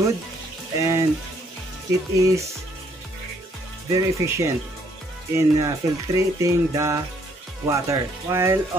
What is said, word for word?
good, and it is very efficient in uh, filtrating the water, while